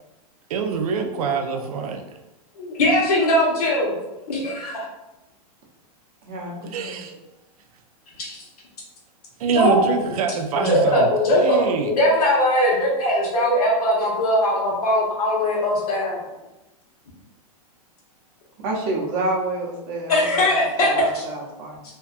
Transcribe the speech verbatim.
It was a real quiet little fight. Yeah, she know too. Yeah. You know, Drinker got to fight something. Hey. That's not what I had. Drinker had the strongest AirPods on Clubhouse on phone all the way upstairs. My shit was all the way upstairs.